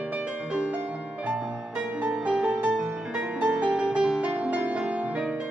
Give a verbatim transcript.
(no speech)